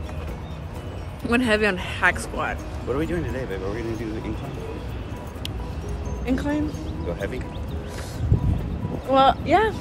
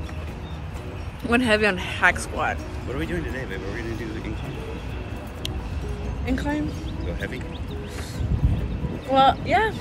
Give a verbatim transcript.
Went heavy on hack squat. What are we doing today, babe? Are we gonna do incline? Incline? Go heavy? Well, yeah.